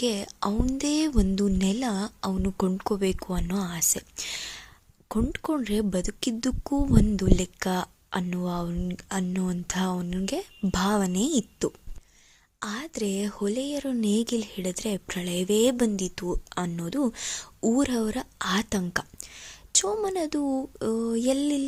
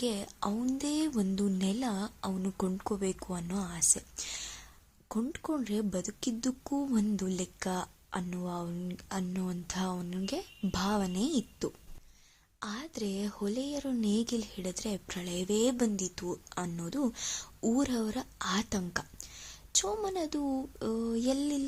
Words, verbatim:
ಅವನಿಗೆ ಅವನದೇ ಒಂದು ನೆಲ ಅವನು ಕೊಂಡ್ಕೋಬೇಕು ಅನ್ನೋ ಆಸೆ. ಕೊಂಡ್ಕೊಂಡ್ರೆ ಬದುಕಿದ್ದಕ್ಕೂ ಒಂದು ಲೆಕ್ಕ ಅನ್ನುವ ಅವನ್ ಅನ್ನುವಂಥ ಅವನಿಗೆ ಭಾವನೆ ಇತ್ತು. ಆದರೆ ಹೊಲೆಯರು ನೇಗಿಲು ಹಿಡಿದ್ರೆ ಪ್ರಳಯವೇ ಬಂದಿತು ಅನ್ನೋದು ಊರವರ ಆತಂಕ. ಚೋಮನದು ಎಲ್ಲಿ